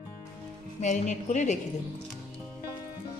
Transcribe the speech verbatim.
Marinate করে রেখে দেব।